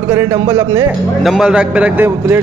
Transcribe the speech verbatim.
करें डंबल अपने dumbbell rack पे रख दे प्लेट